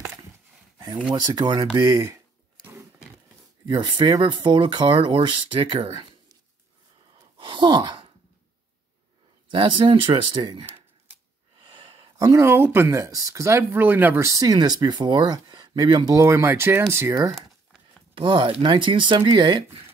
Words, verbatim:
And what's it going to be? Your favorite photo card or sticker. Huh. That's interesting. I'm going to open this because I've really never seen this before. Maybe I'm blowing my chance here. But nineteen seventy-eight.